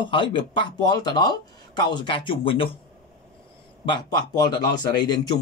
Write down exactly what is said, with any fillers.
hỏi việc pa pol tại đó câu sự ca chung mình đâu bà pa pol tại đó sẽ đây đang chung